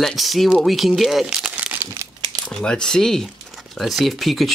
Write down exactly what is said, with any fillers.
Let's see what we can get. Let's see. Let's see if Pikachu